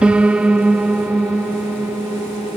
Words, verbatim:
(no speech)